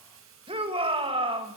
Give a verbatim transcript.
to uh,